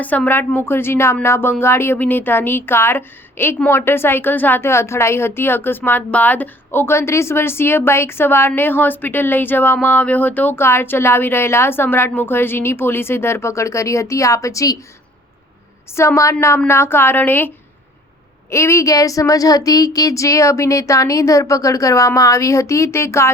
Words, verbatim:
સમ્રાટ મુખર્જી નામના બંગાળી અભિનેતાની કાર એક મોટરસાઇકલ સાથે અથડાઈ હતી। અકસ્માત બાદ ઓગણત્રીસ વર્ષીય બાઇક સવારને હોસ્પિટલ લઈ જવામાં આવ્યો હતો। કાર ચલાવી રહેલા સમ્રાટ મુખર્જીની પોલીસે ધરપકડ કરી હતી। આ પછી સમાન નામના કારણે એવી ગેરસમજ હતી કે જે અભિનેતાની ધરપકડ કરવામાં આવી હતી તે